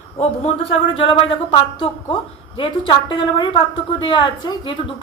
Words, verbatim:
ও ভূমধ্যসাগরের জলবায়ু দেখো পার্থক্য, যেহেতু চারটে জলবায়ুর পার্থক্য দেওয়া আছে, যেহেতু দুটো